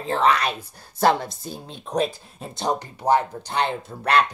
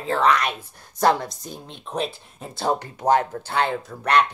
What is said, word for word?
your eyes. Some have seen me quit and tell people I've retired from rapping.